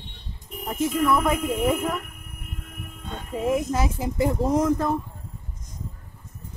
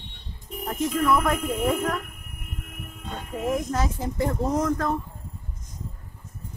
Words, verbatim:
Aqui de novo a igreja. Vocês, né, que sempre perguntam.